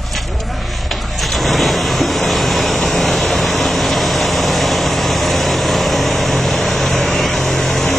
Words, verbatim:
(no speech)